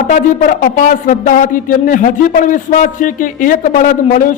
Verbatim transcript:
માતાજી પર અપાર શ્રદ્ધા હતી, તેમને હજી પણ વિશ્વાસ છે કે એક બળદ મળ્યો